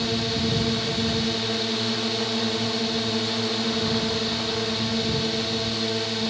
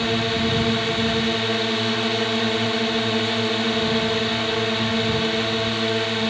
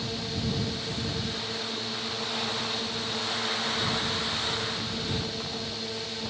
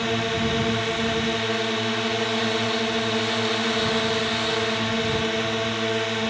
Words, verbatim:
(no speech)